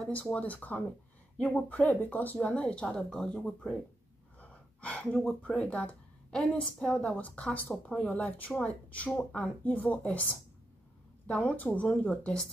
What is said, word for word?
this word is coming. You will pray because you are not a child of God. You will pray. You will pray that any spell that was cast upon your life through, through an evil S that want to ruin your destiny,